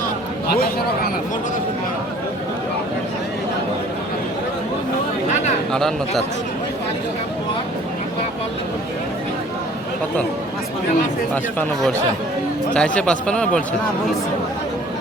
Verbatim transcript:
আটান্ন চাচ্ছি কত? পাঁচপান্ন বলছেন, চাইছে পাঁচপান্ন বলছেন।